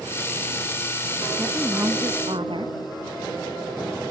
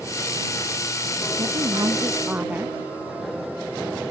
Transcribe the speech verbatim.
Never mind your father.